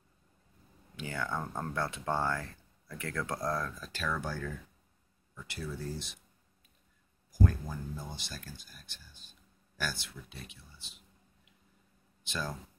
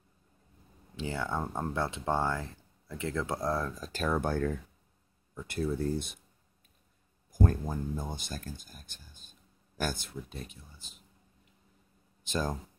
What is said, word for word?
Yeah, I'm, I'm about to buy a gigabyte, uh, a terabyte or two of these. zero point one milliseconds access. That's ridiculous. So,